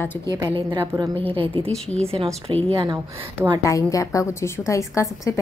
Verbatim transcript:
आ चुकी है। पहले इंदिरापुरम में ही रहती थी, she is in Australia now, तो वहाँ टाइम गैप का कुछ इशू था। इसका सबसे